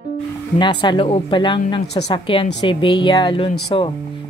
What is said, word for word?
Nasa loob pa lang ng sasakyan si Bea Alonzo